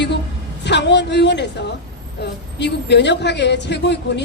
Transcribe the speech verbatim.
미국 상원 의원에서 어, 미국 면역학의 최고의 권위